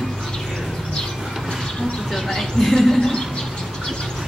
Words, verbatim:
じゃない